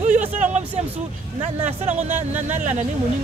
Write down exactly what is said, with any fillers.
Uyo sala ngomse msu na na sala ngona na na la na ni